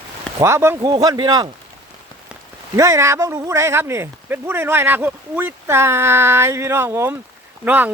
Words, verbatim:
ขวาเบิ้งคู่คนพี่น้องเงยหน้าเบิ้งดูผู้ใดครับนี่เป็นผู้ใดน้อยนะคุณอุ้ยตายพี่น้องผมน้อง